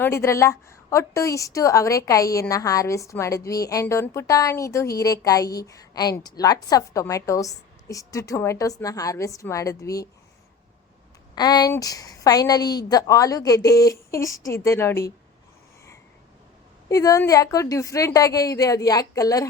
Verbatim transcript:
ನೋಡಿದ್ರಲ್ಲ, ಒಟ್ಟು ಇಷ್ಟು ಅವರೆಕಾಯಿಯನ್ನು ಹಾರ್ವೆಸ್ಟ್ ಮಾಡಿದ್ವಿ. ಆ್ಯಂಡ್ ಒಂದು ಪುಟಾಣಿದು ಹೀರೆಕಾಯಿ ಆ್ಯಂಡ್ ಲಾಟ್ಸ್ ಆಫ್ ಟೊಮೆಟೋಸ್, ಇಷ್ಟು ಟೊಮೆಟೋಸ್ನ ಹಾರ್ವೆಸ್ಟ್ ಮಾಡಿದ್ವಿ. ಆ್ಯಂಡ್ ಫೈನಲಿ ದ ಆಲೂಗೆಡ್ಡೆ ಇಷ್ಟಿದೆ ನೋಡಿ. ಇದೊಂದು ಯಾಕೋ ಡಿಫ್ರೆಂಟಾಗೇ ಇದೆ, ಅದು ಯಾಕೆ ಕಲರ್